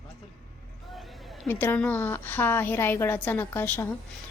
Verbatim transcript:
मित्रांनो, हा आहे रायगडाचा नकाशा